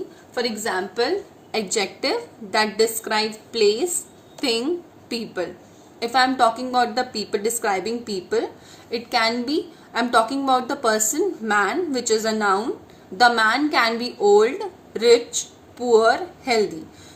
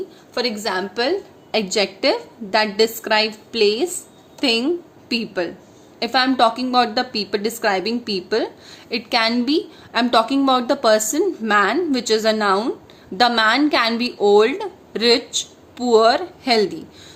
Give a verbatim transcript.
For example, adjective that describe place, thing, people. If I am talking about the people, describing people, it can be, I am talking about the person, man, which is a noun. The man can be old, rich, poor, healthy.